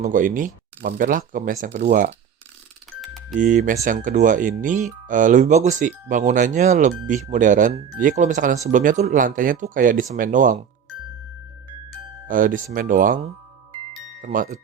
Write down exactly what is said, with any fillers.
sama gue ini, mampirlah ke mes yang kedua. Di mes yang kedua ini uh, lebih bagus sih, bangunannya lebih modern. Jadi kalau misalkan yang sebelumnya tuh lantainya tuh kayak di semen doang, uh, di semen doang. Terma-